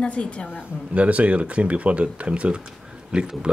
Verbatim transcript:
那自己讲了。Mm. The other side you got to clean before the hamster lick the blood.